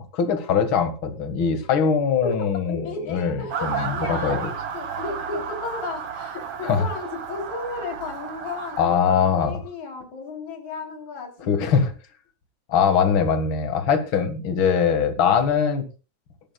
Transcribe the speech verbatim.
크게 다르지 않거든. 이 사용을 좀 뭐라고 해야 되지? 그, 그, 그거랑 그거랑 직접 수술을 받는 거랑 아, 무슨 얘기야? 무슨 얘기하는 거야 그, 지금? 아, 맞네, 맞네. 아, 하여튼, 이제 나는